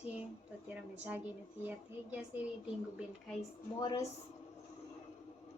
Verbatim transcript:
છે તો અત્યારે અમે જાગીને તૈયાર થઈ ગયા છે. ઢીંગુબેન ખાઈશ મોરસ